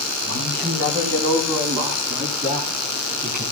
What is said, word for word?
One can never get over a loss like that. You can